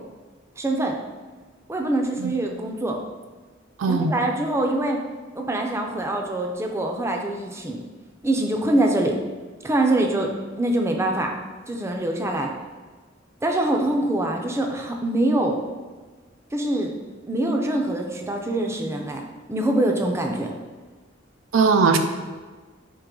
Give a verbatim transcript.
身份，我也不能出去工作。然后来了之后，因为我本来想要回澳洲，结果后来就疫情，疫情就困在这里，困在这里就那就没办法，就只能留下来。但是好痛苦啊，就是好没有，就是没有任何的渠道去认识人哎，你会不会有这种感觉？啊，